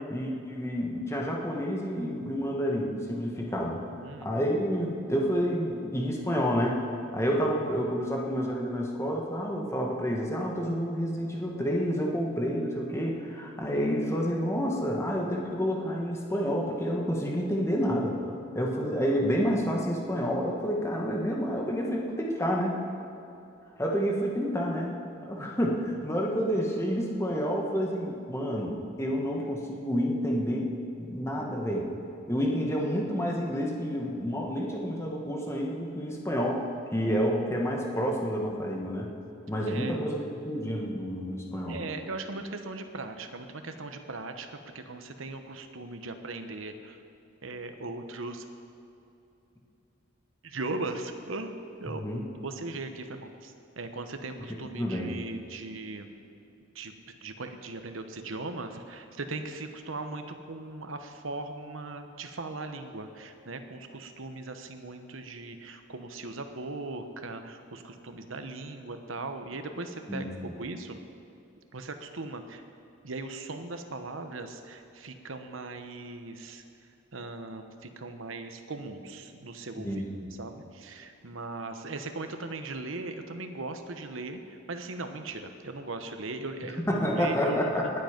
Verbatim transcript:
de, de, tinha japonês e, e mandarim simplificado. Aí eu falei, e espanhol, né? Aí eu tava, eu conversava com meus amigos na escola, eu falava, eu falava pra eles assim, ah, eu tô jogando Resident Evil três, eu comprei, não sei o quê. Aí eles falaram assim, nossa, ah, eu tenho que colocar em espanhol, porque eu não consigo entender nada. Aí, eu falei, aí é bem mais fácil em espanhol. Eu falei, cara, não é mesmo? Aí eu peguei e fui tentar, né? Aí eu peguei e fui tentar, né? Na hora que eu deixei em espanhol, eu falei assim, mano, eu não consigo entender nada, velho. Eu entendia muito mais inglês, que eu mal, nem tinha começado o curso ainda, do que o espanhol, que é o que é mais próximo da nossa língua, né? Mas é muita coisa que eu entendia no, no espanhol. É, eu acho que é muito questão de prática, é muito uma questão de prática, porque como você tem o costume de aprender é, outros idiomas, uhum. O C G aqui foi bom. É, quando você tem o costume de, de, de, de, de aprender outros idiomas, você tem que se acostumar muito com a forma de falar a língua, né? Com os costumes assim muito de como se usa a boca, os costumes da língua e tal. E aí depois você pega um pouco isso, você acostuma. E aí o som das palavras ficam mais, uh, ficam mais comuns no seu ouvido, sabe? Mas, é, você comentou também de ler, eu também gosto de ler, mas assim, não, mentira, eu não gosto de ler, eu, eu, eu, eu